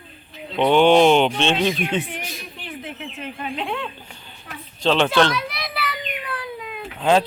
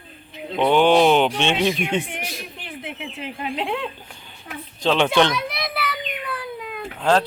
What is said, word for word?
ও baby fish, baby fish দেখেছে এখানে। চলো চলো, হ্যাঁ